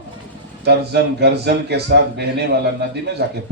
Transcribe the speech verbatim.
तर्जन गर्जन के साथ बहने वाला नदी में जाके